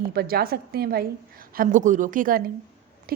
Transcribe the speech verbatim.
पर जा सकते हैं भाई, हमको कोई रोकेगा नहीं।